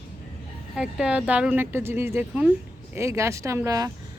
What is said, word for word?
একটা দারুণ একটা জিনিস দেখুন, এই গাছটা আমরা